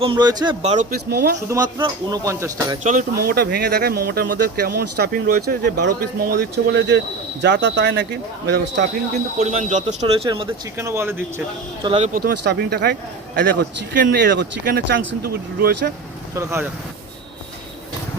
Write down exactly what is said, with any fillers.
কম রয়েছে বারো পিস মোমো শুধুমাত্র উনপঞ্চাশ টাকায়। চলো একটু মোমোটা ভেঙে দেখায় মোমোটার মধ্যে কেমন স্টাফিং রয়েছে। যে বারো পিস মোমো দিচ্ছে বলে যে যা তা তাই নাকি, দেখো স্টাফিং কিন্তু পরিমাণ যথেষ্ট রয়েছে, এর মধ্যে চিকেনও বলে দিচ্ছে। চলো আগে প্রথমে স্টাফিংটা খাই। এই দেখো চিকেন, এই দেখো চিকেনের চাংস কিন্তু রয়েছে। চলো খাওয়া যাক।